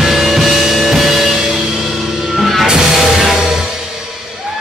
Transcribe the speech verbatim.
(no speech)